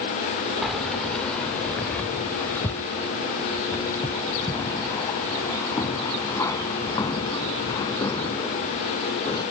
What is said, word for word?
(no speech)